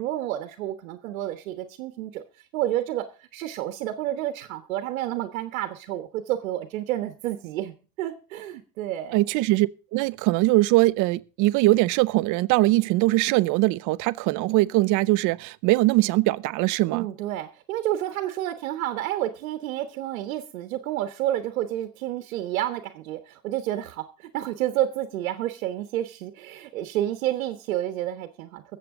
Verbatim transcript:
问我的时候，我可能更多的是一个倾听者，因为我觉得这个是熟悉的，或者这个场合它没有那么尴尬的时候，我会做回我真正的自己。对。哎，确实是。那可能就是说，呃，一个有点社恐的人，到了一群都是社牛的里头，他可能会更加就是没有那么想表达了，是吗？嗯，对。因为就是说他们说的挺好的，哎，我听一听也挺有意思的，就跟我说了之后，其实听是一样的感觉，我就觉得好，那我就做自己，然后省一些时省一些力气，我就觉得还挺好，特